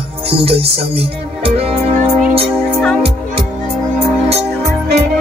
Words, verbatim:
Ingal Sami.